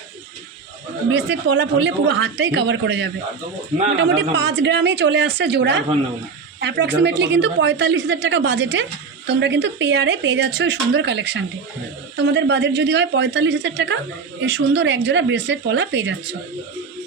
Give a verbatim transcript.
বেসের পলা পড়লে পুরো হাতটাই কভার করে যাবে। মোটামুটি পাঁচ গ্রামে চলে আসছে জোড়া, অ্যাপ্রক্সিমেটলি কিন্তু পঁয়তাল্লিশ হাজার টাকা বাজেটে তোমরা কিন্তু পেয়ারে পেয়ে যাচ্ছ এই সুন্দর কালেকশানটি। তোমাদের বাজেট যদি হয় পঁয়তাল্লিশ হাজার টাকা, এই সুন্দর এক জোড়া ব্রেসলেট পলা পেয়ে যাচ্ছ।